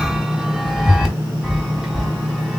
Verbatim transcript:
(no speech)